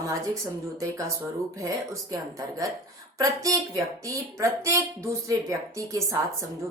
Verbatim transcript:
सामाजिक समझौते का स्वरूप है, उसके अंतर्गत प्रत्येक व्यक्ति प्रत्येक दूसरे व्यक्ति के साथ समझौता